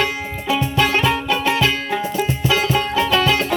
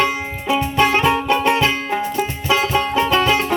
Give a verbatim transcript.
(no speech)